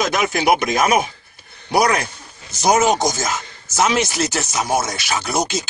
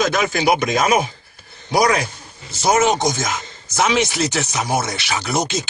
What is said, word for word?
Delfin dobrý, áno? More, Zorogovia, zamyslite sa, more, však logika.